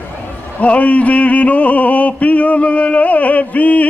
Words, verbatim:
Ay divino, pido de la vida.